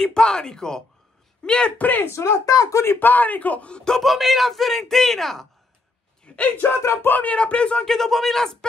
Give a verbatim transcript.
di panico. Mi è preso l'attacco di panico dopo Milan-Fiorentina. E già tra un po' mi era preso anche dopo Milan